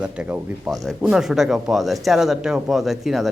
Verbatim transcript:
হাজার টাকাও পাওয়া যায়, পনেরোশো টাকাও পাওয়া যায়, চার হাজার টাকাও পাওয়া যায়, তিন হাজার